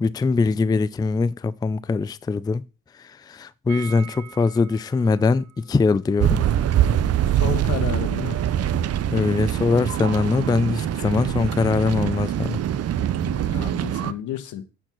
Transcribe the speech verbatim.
Bütün bilgi birikimimi kafamı karıştırdım. Bu yüzden çok fazla düşünmeden iki yıl diyorum. Son kararım. Öyle sorarsan ama ben hiçbir zaman son kararım olmaz bana. Sen bilirsin.